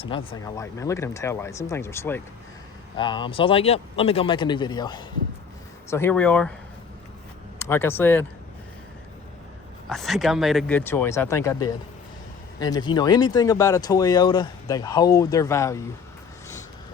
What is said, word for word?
Another thing I like, man, look at them taillights. Them things are slick. Um, so I was like, yep, let me go make a new video. So here we are. Like I said, I think I made a good choice. I think I did. And if you know anything about a Toyota, they hold their value.